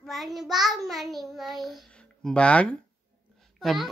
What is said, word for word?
बाघ बाघ